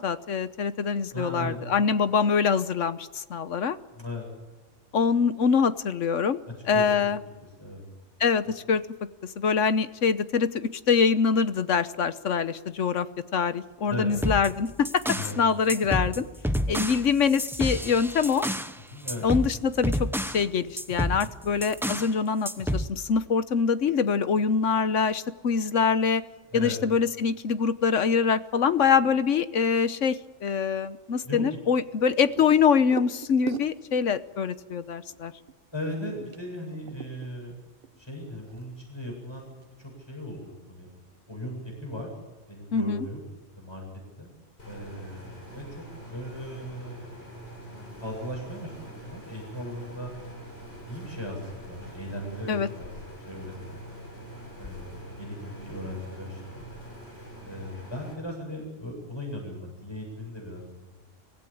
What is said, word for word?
da T TRT'den izliyorlardı. Ha. Annem babam öyle hazırlanmıştı sınavlara. Evet. On onu hatırlıyorum. Açık öğretim Eee fakültesi, evet. Evet, açıköğretim fakültesi. Böyle, hani, şeyde TRT üçte yayınlanırdı dersler sırayla, işte, coğrafya, tarih. Oradan Evet. izlerdin. Sınavlara girerdin. Eee, bildiğim en eski yöntem o. Evet. Onun dışında tabii çok şey gelişti, yani, artık, böyle, az önce onu anlatmaya çalıştım. Sınıf ortamında değil de, böyle, oyunlarla, işte, quizlerle ya da, işte, Evet. böyle, seni ikili gruplara ayırarak falan bayağı, böyle, bir, eee, şey, eee, nasıl Ne denir? o Oy böyle, app'te oyun oynuyormuşsun gibi bir şeyle öğretiliyor dersler. Evet, evet. Bir de, hani, eee, şey, hani, bunun içinde yapılan birçok şey oldu. Hani, oyun app'i var, benim Hı hı. gördüğüm, eee, markette. Eee, ve çok, eee, hani, fazlalaşmaya başladı bunlar. Eğitim alanında iyi bir şey aslında. Eğlenceli de bir Evet. şey aslında çevrede. Eee, yeni kültür öğrenciler için. Eee, ben biraz, hani, ö buna inanıyorum. Hani, din eğitiminin de biraz